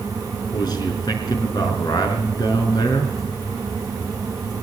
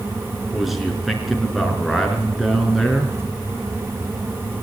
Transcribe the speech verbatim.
Was you thinking about riding down there?